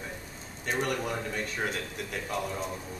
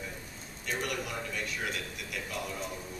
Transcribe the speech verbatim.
They really wanted to make sure that, that they followed all the rules.